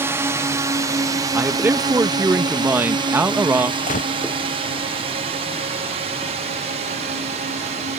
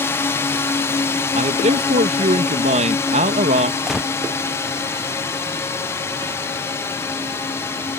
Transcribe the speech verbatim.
And it is worth viewing to mine out a lot.